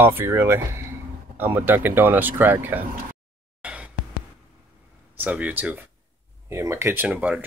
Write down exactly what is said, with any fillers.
Coffee, really. I'm a Dunkin' Donuts crackhead. What's up, YouTube? Here in my kitchen, about to